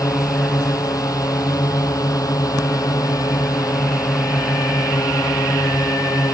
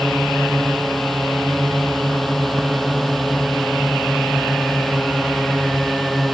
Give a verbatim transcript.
(no speech)